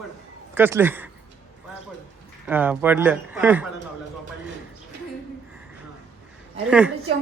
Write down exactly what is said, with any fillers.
कसले हा पडल्या